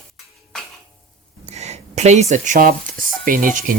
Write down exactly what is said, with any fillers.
Place a chopped spinach in